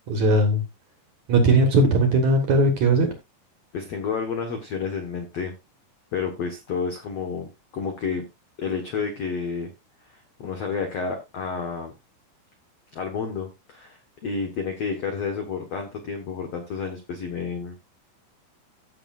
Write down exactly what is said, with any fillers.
O sea, no tiene absolutamente nada claro de qué va a hacer. Pues tengo algunas opciones en mente, pero pues todo es como, como que el hecho de que uno salga de acá a- al mundo y tiene que dedicarse a eso por tanto tiempo, por tantos años, pues sí me,